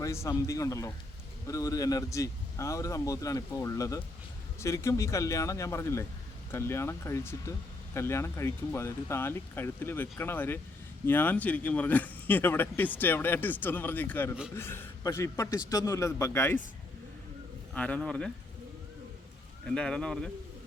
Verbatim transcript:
Something ഉണ്ടല്ലോ, ഒരു ഒരു എനർജി, ആ ഒരു സംഭവത്തിലാണ് ഇപ്പോൾ ഉള്ളത്. ശരിക്കും ഈ കല്യാണം ഞാൻ പറഞ്ഞില്ലേ, കല്യാണം കഴിച്ചിട്ട് കല്യാണം കഴിക്കുമ്പോൾ അതായത് താലി കഴുത്തിൽ വെക്കണ വരെ ഞാൻ ശരിക്കും പറഞ്ഞാൽ എവിടെ ടിസ്റ്റ് എവിടെയാ ടിസ്റ്റ് എന്ന് പറഞ്ഞ് നിൽക്കാറുണ്ട്. പക്ഷേ ഇപ്പം ടിസ്റ്റൊന്നുമില്ല ഗൈസ്. ആരാന്ന് പറഞ്ഞേ? എൻ്റെ ആരാന്നാ പറഞ്ഞേ?